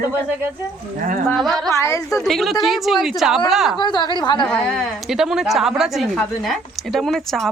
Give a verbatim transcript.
চাবড়া, এটা মনে হয় চাবড়া চিংড়ি, এটা মনে হয়